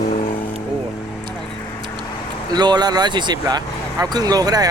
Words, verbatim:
โอ้โลละร้อยสี่สิบเหรอเอาครึ่งโลก็ได้